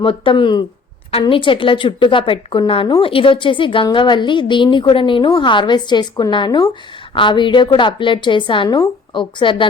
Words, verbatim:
మొత్తం అన్ని చెట్ల చుట్టుగా పెట్టుకున్నాను. ఇది వచ్చేసి గంగవల్లి, దీన్ని కూడా నేను హార్వెస్ట్ చేసుకున్నాను. ఆ వీడియో కూడా అప్లోడ్ చేశాను, ఒకసారి